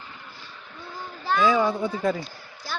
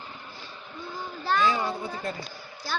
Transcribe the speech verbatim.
Eh, waktu kau tikari.